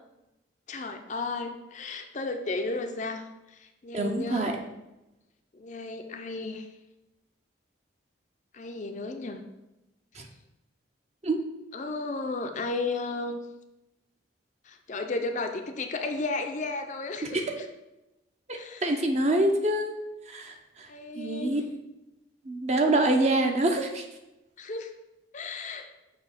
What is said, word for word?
Trời ơi, tới được chị nữa rồi sao? Nhân Đúng vậy. nhân nhây ai ai gì nữa nhỉ? Ờ, ai ờ, trời ơi, chơi trong đầu chị cứ chỉ có ai da ai da thôi á. Tại chị nói chứ. Ai Ý, đâu đâu ai da nữa.